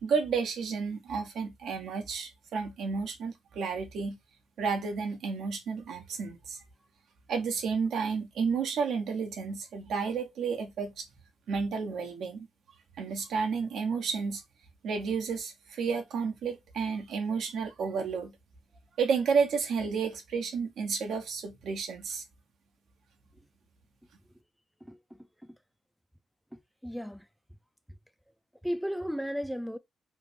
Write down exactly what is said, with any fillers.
Good decisions often emerge from emotional clarity rather than emotional absence. At the same time, emotional intelligence directly affects mental well being. Understanding emotions reduces fear, conflict, and emotional overload. It encourages healthy expression instead of suppressions. Yeah, people who manage emotions